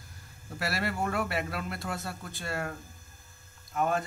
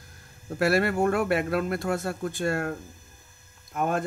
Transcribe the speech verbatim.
तो पहले मैं बोल रहा हूँ बैकग्राउंड में थोड़ा सा कुछ आवाज़